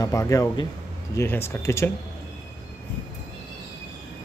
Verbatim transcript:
आप आगे आओगे, ये है इसका किचन।